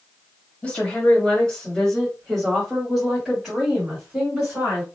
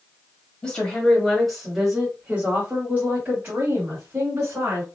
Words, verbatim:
Mister Henry Lennox visit, his offer, was like a dream, a thing beside.